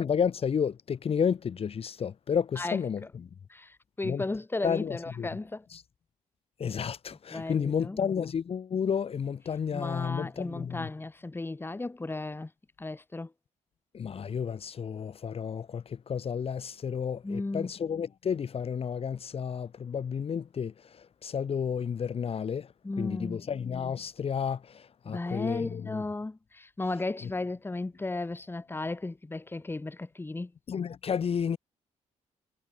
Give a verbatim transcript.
In vacanza io tecnicamente già ci sto, però Ah, quest'anno ecco. mon- Quindi quando tutta la vita montagna è una sicuro. vacanza. Esatto, quindi Bello. montagna sicuro e montagna, Ma in montagna montagna, sempre in Italia oppure all'estero? Ma io penso farò qualche cosa all'estero e Mm, penso come te di fare una vacanza probabilmente pseudo invernale, quindi tipo mm, sai in Austria, a quelle... bello. Ma magari ci vai direttamente verso Natale, così ti becchi anche i mercatini. i mercatini